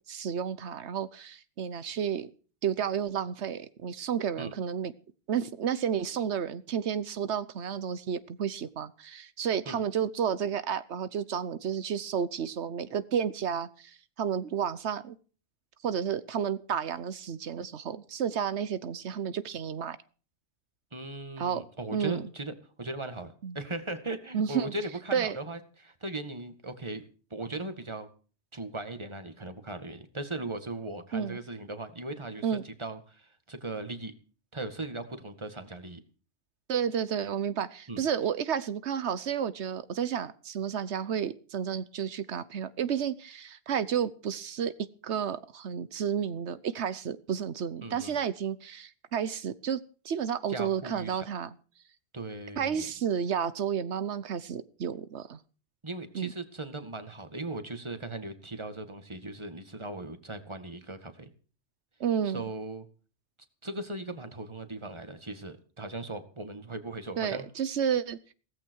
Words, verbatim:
使用它，然后你拿去丢掉又浪费，你送给人，嗯，可能每那那些你送的人天天收到同样的东西也不会喜欢，所以他们就做了这个 app， 然后就专门就是去收集说每个店家他们网上或者是他们打烊的时间的时候剩下的那些东西，他们就便宜卖。嗯，然后哦，我觉得嗯觉得我觉得蛮好的。我我觉得你不看好的对话的原因，OK，我觉得会比较主观一点啊，你可能不看好的原因。但是如果是我看这个嗯事情的话，因为它有涉嗯及到这个利益，它有涉及到不同的商家利益。对对对，我明白。不嗯是，我一开始不看好，是因为我觉得我在想什么商家会真正就去跟他配合，因为毕竟他也就不是一个很知名的，一开始不是很知名，但现嗯嗯，在已经开始，就基本上欧加洲都看得到户于上，他，开对。始亚洲也慢慢开始有了。因为其嗯实真的蛮好的，因为我就是刚才你有提到这东西，就是你知道我有在管理一个咖啡嗯，，so 这个是一个蛮头痛的地方来的。其实好像说我们会不会说，好像对，就是